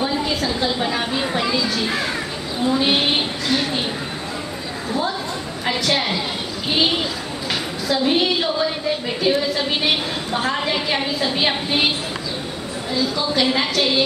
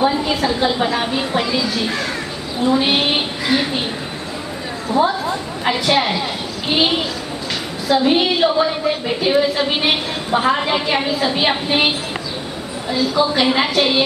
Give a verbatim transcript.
One की संकल्पना भी पंडित जी उन्होंने की थी। बहुत अच्छा है कि सभी लोगों ने बैठे हुए सभी ने बाहर जाके अभी सभी अपने इनको कहना चाहिए।